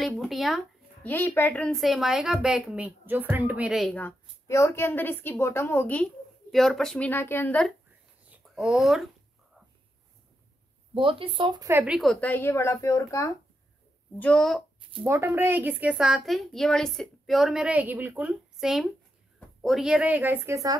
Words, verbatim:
बूटियां यही pattern same आएगा बैक में जो फ्रंट में रहेगा। प्योर के अंदर इसकी बॉटम होगी, प्योर पश्मीना के अंदर, और बहुत ही सॉफ्ट फैब्रिक होता है ये वाला प्योर का। जो बॉटम रहेगी इसके साथ ये वाली प्योर में रहेगी बिल्कुल सेम, और ये रहेगा इसके साथ